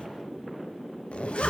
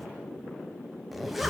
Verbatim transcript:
(no speech)